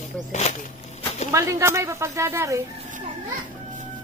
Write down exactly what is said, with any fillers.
Tumbal din gamay ba pagdadari?